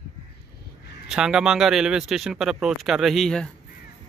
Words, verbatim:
छांगा मांगा railway station पर approach कर रही है।